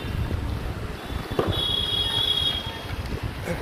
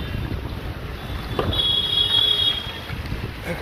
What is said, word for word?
(no speech)